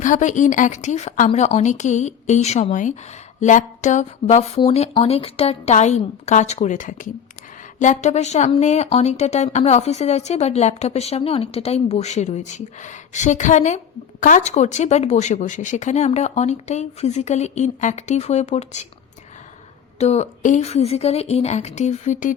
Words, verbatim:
ভাবে ইনঅ্যাক্টিভ, আমরা অনেকেই এই সময় ল্যাপটপ বা ফোনে অনেকটা টাইম কাজ করে থাকি। ল্যাপটপের সামনে অনেকটা টাইম আমরা অফিসে যাচ্ছি, বাট ল্যাপটপের সামনে অনেকটা টাইম বসে রয়েছি, সেখানে কাজ করছি বাট বসে বসে, সেখানে আমরা অনেকটাই ফিজিক্যালি ইনঅ্যাক্টিভ হয়ে পড়ছি। তো এই ফিজিক্যালি ইনঅ্যাক্টিভিটি